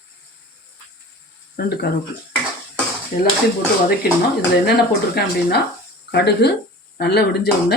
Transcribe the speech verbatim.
ரெண்டு கருவேப்பிலை எல்லாத்தையும் போட்டு வதக்கிடணும். இதில் என்னென்ன போட்டிருக்கேன் அப்படின்னா கடுகு நல்லா விடிஞ்ச உடனே